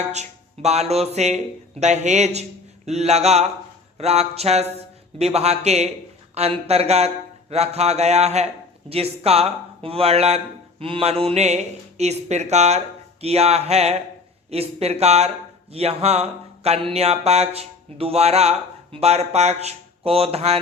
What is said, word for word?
बालों से दहेज लगा राक्षस विवाह के अंतर्गत रखा गया है, जिसका वर्णन मनु ने इस प्रकार किया है। इस प्रकार यहाँ कन्या पक्ष द्वारा वर पक्ष को धन